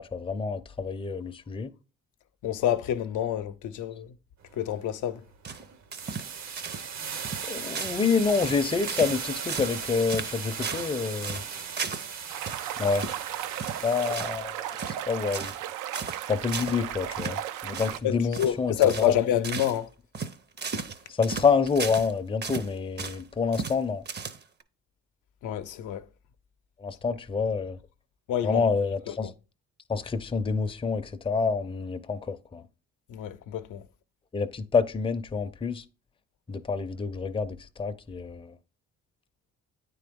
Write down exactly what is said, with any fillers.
Tu vas vraiment travailler euh, le sujet. Bon, ça après, maintenant, euh, j'ai envie de te dire, euh, tu peux être remplaçable. Oui et non, j'ai essayé de faire des petits trucs avec euh, ChatGPT. Euh... Ouais, pas, pas ouais. C'est un peu l'idée, quoi, tu vois. Dans le truc Mais toujours, d'émotion, mais ça ne sera et cetera. jamais un humain, hein. Ça le sera un jour, hein, bientôt, mais pour l'instant, non. Ouais, c'est vrai. Pour l'instant, tu vois, euh, Ouais, il manque vraiment euh, la trans- complètement. transcription d'émotions, et cetera, on n'y est pas encore, quoi. Ouais, complètement. Et la petite patte humaine, tu vois, en plus, de par les vidéos que je regarde, et cetera, qui est, euh,